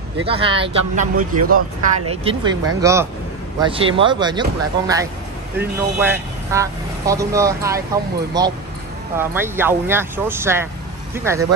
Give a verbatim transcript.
Chỉ có hai trăm năm mươi triệu thôi, hai không chín phiên bản G. Và xe mới về nhất là con này, Innova Fortuner hai không một một, à, máy dầu nha, số sàn. Chiếc này thì